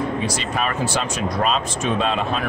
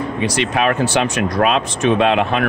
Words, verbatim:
You can see power consumption drops to about one hundred